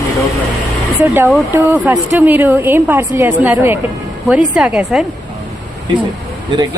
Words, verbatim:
So doubt first మీరు ఏం parcel చేస్తున్నారు? ఒరిస్సాకా సార్?